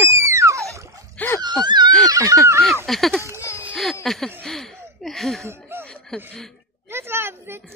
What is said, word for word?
That's why